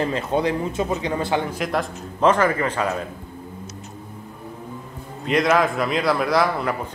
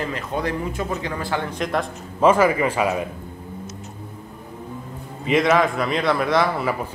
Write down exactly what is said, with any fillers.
Me jode mucho porque no me salen setas. Vamos a ver qué me sale, a ver. Piedra, es una mierda, en verdad. Una poción.